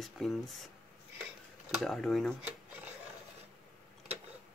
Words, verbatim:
pins to the Arduino.